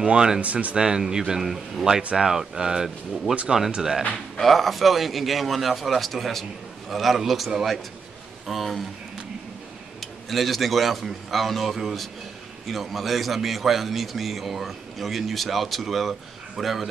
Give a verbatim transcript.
One, and since then you've been lights out. Uh, what's gone into that? Uh, I felt in, in game one, I felt I still had some a lot of looks that I liked, um, and they just didn't go down for me. I don't know if it was, you know, my legs not being quite underneath me, or you know, getting used to the altitude or whatever. whatever